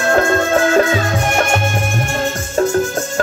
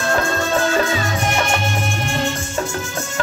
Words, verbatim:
(no speech)